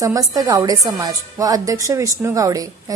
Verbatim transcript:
समस्त गावडे समाज व अध्यक्ष विष्णू गावडे